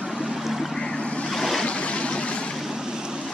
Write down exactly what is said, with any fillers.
(no speech)